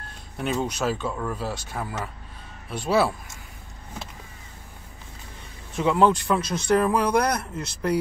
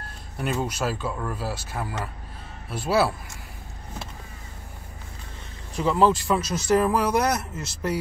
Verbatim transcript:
and you've also got a reverse camera as well. So we've got multifunction steering wheel there, your speed